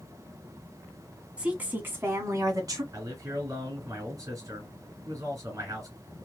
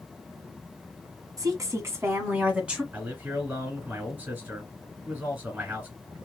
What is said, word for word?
Seek Seek's family are the tr- I live here alone with my old sister, who is also my housekeeper.